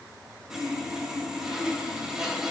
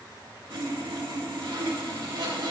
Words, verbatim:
(no speech)